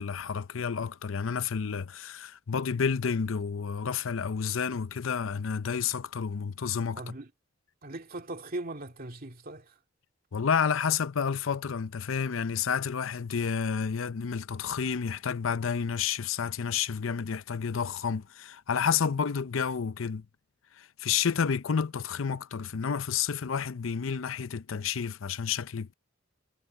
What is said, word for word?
الحركية الأكتر. يعني أنا في البودي بيلدينج ورفع الأوزان وكده أنا دايس أكتر ومنتظم أكتر. طب ليك في التضخيم ولا التنشيف طيب؟ والله على حسب بقى الفترة، أنت فاهم، يعني ساعات الواحد ي- يعمل تضخيم يحتاج بعدها ينشف، ساعات ينشف جامد يحتاج يضخم، على حسب برضه الجو وكده. في الشتاء بيكون التضخيم أكتر، في إنما في الصيف الواحد بيميل ناحية التنشيف عشان شكل.